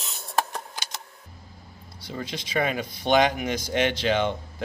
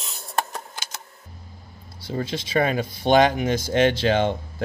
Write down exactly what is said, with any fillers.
So we're just trying to flatten this edge out.